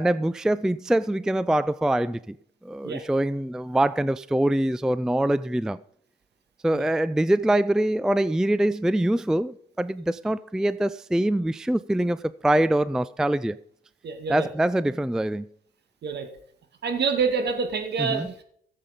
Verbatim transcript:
And a bookshelf itself became a part of our identity, uh, Yeah. showing what kind of stories or knowledge we love. So a digital library on a e-reader is very useful, but it does not create the same visual feeling of a pride or nostalgia. Yeah, you're That's right. that's a difference, I think. You're right. And you know, there's another thing. Uh, Hmm.